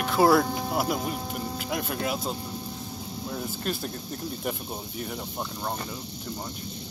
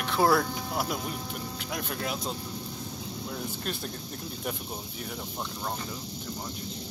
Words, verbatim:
record on a loop and try to figure out something. Whereas acoustic, it, it can be difficult if you hit a fucking wrong note too much.